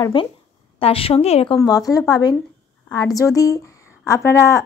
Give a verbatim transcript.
পারবেন। তার সঙ্গে এরকম ওয়াফেলও পাবেন। আর যদি আপনারা